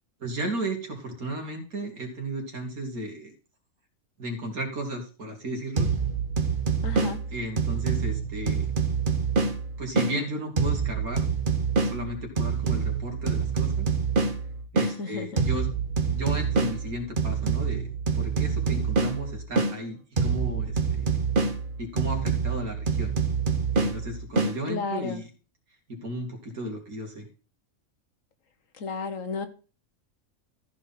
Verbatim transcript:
Pues ya lo he hecho, afortunadamente he tenido chances de de encontrar cosas, por así decirlo. Ajá. Entonces, este, pues, si bien yo no puedo escarbar, solamente puedo dar como el reporte de las cosas, este, yo yo entro en mi siguiente paso, ¿no? De por qué eso que encontramos está ahí y cómo, este, y cómo ha afectado a la región. Entonces, cuando yo entro Claro. y y pongo un poquito de lo que yo sé. Claro, no